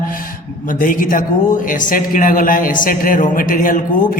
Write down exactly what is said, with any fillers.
देकी ताकू एसेट किणा गला एसेट रे रॉ मटेरियल को